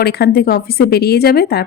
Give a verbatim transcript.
এখান থেকে অফিসে বেরিয়ে যাবে। তার